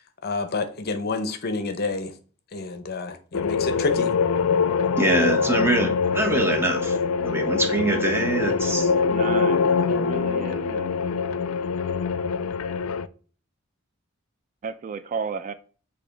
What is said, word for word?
Uh, but again, one screening a day, and uh, it makes it tricky. Yeah, it's not really not really enough. I mean, one screening a day, that's I have to like call ahead